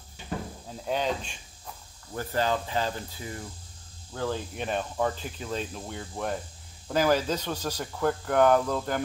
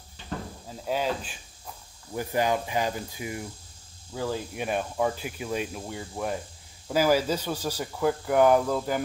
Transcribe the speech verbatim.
an edge without having to really, you know, articulate in a weird way. But anyway, this was just a quick uh, little demo.